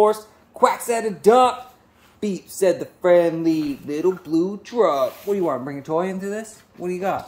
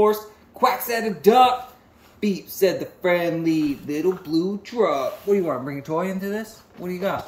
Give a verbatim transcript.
horse, Quack said a duck, beep said the friendly little blue truck. What do you want, bring a toy into this? What do you got?